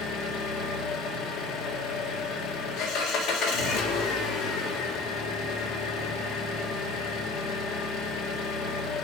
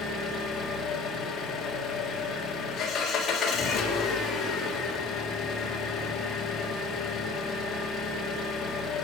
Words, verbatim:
(no speech)